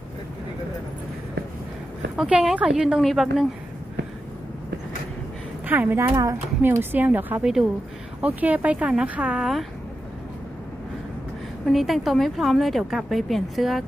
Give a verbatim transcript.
โอเคงั้นขอยืนตรงนี้แป๊บนึงถ่ายไม่ได้แล้วมิวเซียมเดี๋ยวเข้าไปดูโอเคไปก่อนนะคะวันนี้แต่งตัวไม่พร้อมเลยเดี๋ยวกลับไปเปลี่ยนเสื้อ